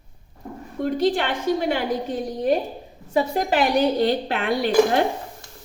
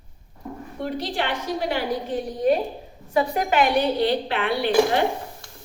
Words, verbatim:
गुड़ की चाशनी बनाने के लिए सबसे पहले एक पैन लेकर